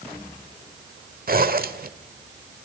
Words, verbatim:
(no speech)